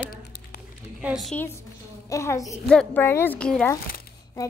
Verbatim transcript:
It has cheese. It has, the bread is Gouda. And